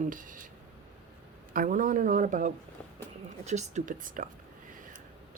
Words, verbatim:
And I went on and on about just stupid stuff.